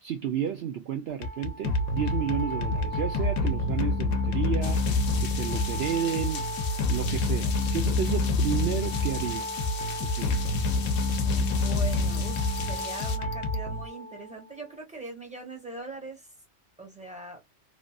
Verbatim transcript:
si tuvieras en tu cuenta de repente diez millones de dólares, ya sea que los ganes de lotería, que te los hereden, lo que sea, ¿qué es lo primero que harías? Bueno, uf, sería una cantidad muy interesante. Yo creo que diez millones de dólares, o sea,